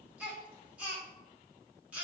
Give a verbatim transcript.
(no speech)